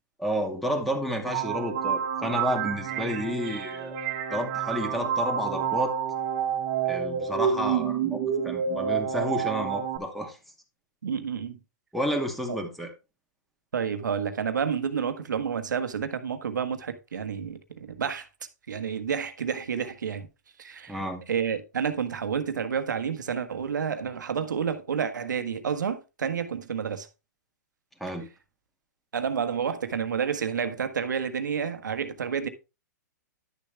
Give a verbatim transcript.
اه، وضرب ضرب ما ينفعش يضربه الطارق، فانا بقى بالنسبه لي دي ضربت حوالي ثلاث اربع ضربات. بصراحه الموقف كان ما بنساهوش انا الموقف ده خالص. م- م- ولا الاستاذ بنساه. طيب هقول لك انا بقى من ضمن المواقف اللي عمري ما انساها، بس ده كان موقف بقى مضحك يعني بحت، يعني ضحك ضحك ضحك يعني. اه. إيه، انا كنت حولت تربيه وتعليم في سنه اولى، انا حضرت اولى اولى اعدادي ازهر، تانية كنت في المدرسه. حلو. انا بعد ما رحت كان المدرس اللي هناك بتاع التربيه الدينيه عارف التربيه